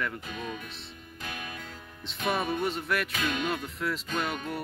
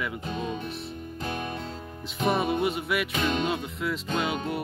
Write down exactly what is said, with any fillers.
seventh of August. His father was a veteran of the First World War.